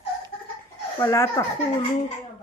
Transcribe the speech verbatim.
ولا تقولوا